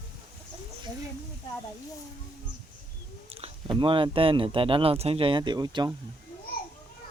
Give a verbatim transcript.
Làm món tên người ta đã lo thấy ra tiểu trong